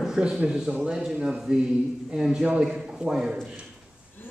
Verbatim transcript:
Christmas is a legend of the angelic choirs.